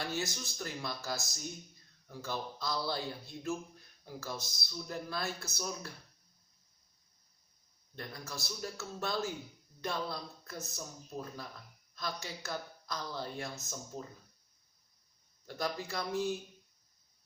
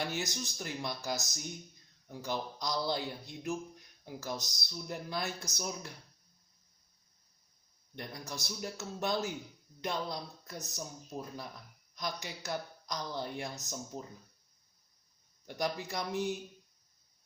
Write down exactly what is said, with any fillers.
Tuhan Yesus, terima kasih, Engkau Allah yang hidup, Engkau sudah naik ke sorga. Dan Engkau sudah kembali dalam kesempurnaan, hakikat Allah yang sempurna. Tetapi kami